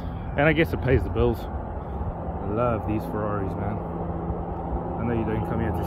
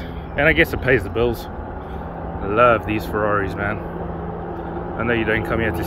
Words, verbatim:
And I guess it pays the bills. I love these Ferraris, man. I know you don't come here to